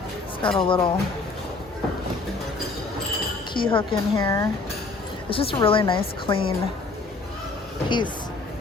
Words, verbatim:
It's got a little key hook in here. It's just a really nice, clean piece.